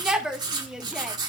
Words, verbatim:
never see me again.